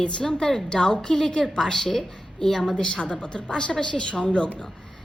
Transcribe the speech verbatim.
গিয়েছিলাম তার ডাউকি লেকের পাশে এই আমাদের সাদা পাথর পাশাপাশি সংলগ্ন